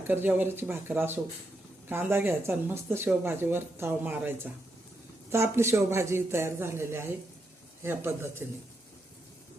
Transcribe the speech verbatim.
भाकर ज्वारीची भाकर असो, कांदा घ्यायचा आणि मस्त शेवभाजीवर ताव मारायचा. तर आपली शेवभाजी तयार झालेली आहे ह्या पद्धतीने.